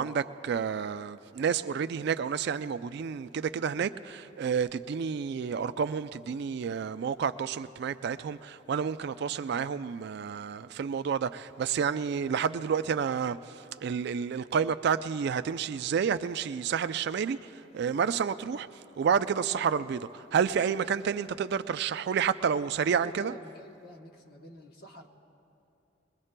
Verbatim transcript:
عندك ناس اوريدي هناك او ناس يعني موجودين كده كده هناك، تديني ارقامهم، تديني مواقع التواصل الاجتماعي بتاعتهم، وانا ممكن اتواصل معاهم في الموضوع ده. بس يعني لحد دلوقتي انا القائمه بتاعتي هتمشي ازاي؟ هتمشي ساحل الشمالي، مرسى مطروح، وبعد كده الصحراء البيضاء. هل في اي مكان تاني انت تقدر ترشحه لي حتى لو سريعا كده؟